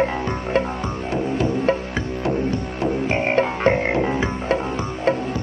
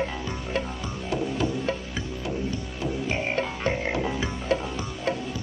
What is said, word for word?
(no speech)